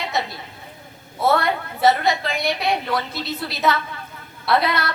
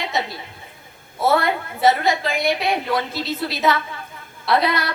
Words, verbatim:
कभी, और जरूरत पड़ने पे लोन की भी सुविधा। अगर आप